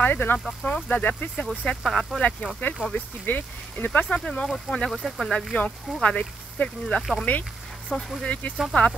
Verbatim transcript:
parler de l'importance d'adapter ses recettes par rapport à la clientèle qu'on veut cibler et ne pas simplement reprendre les recettes qu'on a vues en cours avec celles qui nous a formées sans se poser des questions par rapport